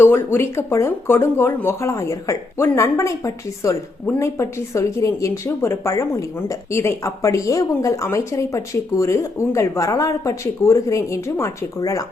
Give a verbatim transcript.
தோல் உரிக்கப்படும் கொடுங்கோல் மொகலாயர்கள். உன் நண்பனை பற்றி சொல், உன்னை பற்றி சொல்கிறேன் என்று ஒரு பழமொழி உண்டு. இதை அப்படியே உங்கள் அமைச்சரை பற்றி கூறு, உங்கள் வரலாறு பற்றி கூறுகிறேன் என்று மாற்றிக்கொள்ளலாம்.